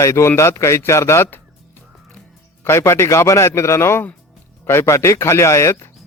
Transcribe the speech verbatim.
काही दोन दात, काही चार दात, काही पाटी गाभण आहेत मित्रांनो, काही पाटी खाली आहेत.